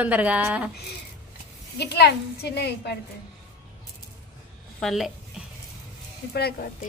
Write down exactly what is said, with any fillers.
తొందరగా గిట్లా చిన్నగా పడుతుంది పల్లె ఇప్పుడే